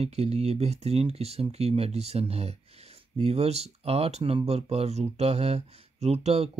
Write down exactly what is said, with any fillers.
के लिए बेहतरीन किस्म की मेडिसिन है। व्यूअर्स, आठ नंबर पर रूटा है। रूटा